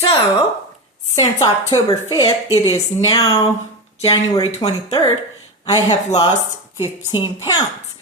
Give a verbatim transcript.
So, since October fifth, it is now January twenty-third, I have lost fifteen pounds.